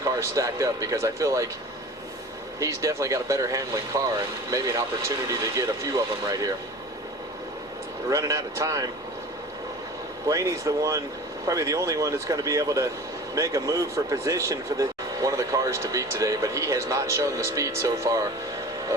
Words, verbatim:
cars stacked up, because I feel like he's definitely got a better handling car and maybe an opportunity to get a few of them right here. We're running out of time. Blaney's the one, probably the only one that's going to be able to make a move for position for the one of the cars to beat today, but he has not shown the speed so far